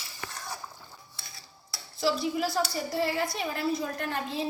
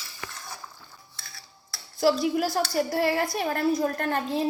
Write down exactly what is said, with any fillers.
সবজিগুলো সব সেদ্ধ হয়ে গেছে, এবার আমি ঝোলটা নামিয়ে